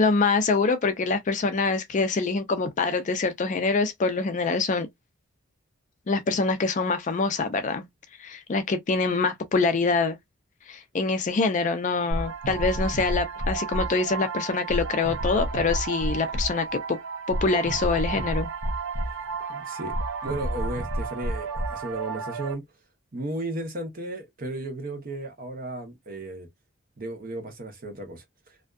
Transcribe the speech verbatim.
Lo más seguro, porque las personas que se eligen como padres de ciertos géneros, por lo general son las personas que son más famosas, ¿verdad? Las que tienen más popularidad en ese género, no, tal vez no sea la, así como tú dices, la persona que lo creó todo, pero sí la persona que po- popularizó el género. Sí, bueno, eh, Stephanie, ha sido una conversación muy interesante, pero yo creo que ahora eh, debo, debo pasar a hacer otra cosa.